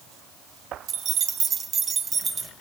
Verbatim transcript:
(no speech)